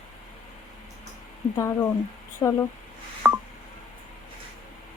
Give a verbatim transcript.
দারুণ। চলো।